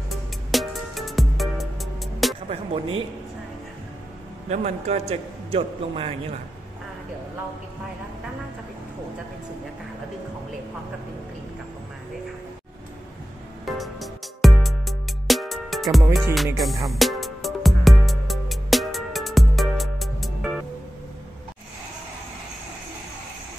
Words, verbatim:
เข้าไปข้างบนนี้ใช่ค่ะแล้วมันก็จะหยดลงมาอย่างนี้เหรอเดี๋ยวเราปิดไฟแล้วด้านล่างจะเป็นโถจะเป็นสุญญากาศแล้วดึงของเหลวพร้อมกับดึงกลิ่นกลับลงมาด้วยค่ะกรรมวิธีในการทำ